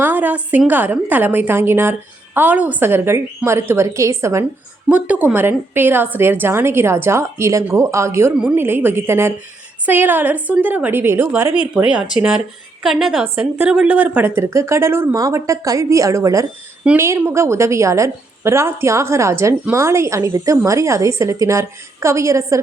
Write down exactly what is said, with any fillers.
மாரா சிங்காரம் தலைமை தாங்கினார். ஆலோசகர்கள் மருத்துவர் கேசவன், முத்துக்குமரன், பேராசிரியர் ஜானகிராஜா, இளங்கோ ஆகியோர் முன்னிலை வகித்தனர். செயலாளர் சுந்தர வடிவேலு வரவேற்புரை ஆற்றினார். கண்ணதாசன் திருவள்ளுவர் படத்திற்கு கடலூர் மாவட்ட கல்வி அலுவலர் நேர்முக உதவியாளர் ரா தியாகராஜன் மாலை அணிவித்து மரியாதை செலுத்தினார். கவியரசர்